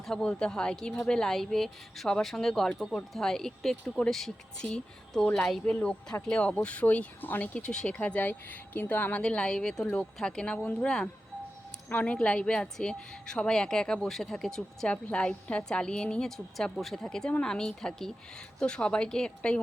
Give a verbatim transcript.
কথা বলতে হয়, কিভাবে লাইভে সবার সঙ্গে গল্প করতে হয় একটু একটু করে শিখছি। তো লাইভে লোক থাকলে অবশ্যই অনেক কিছু শেখা যায়, কিন্তু আমাদের লাইভে তো লোক থাকে না বন্ধুরা। অনেক লাইভে আছে সবাই একা একা বসে থাকে, চুপচাপ লাইভটা চালিয়ে নিয়ে চুপচাপ বসে থাকে, যেমন আমিই থাকি। তো সবাইকে একটাই